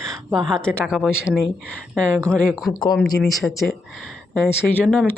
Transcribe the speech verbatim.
বা হাতে টাকা পয়সা নেই, ঘরে খুব কম জিনিস আছে, সেই জন্য আমি